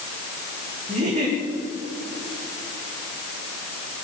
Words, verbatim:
(no speech)